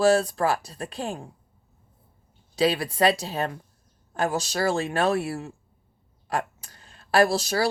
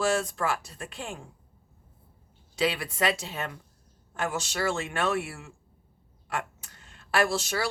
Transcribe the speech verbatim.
was brought to the king. David said to him, I will surely know you. Uh, I will surely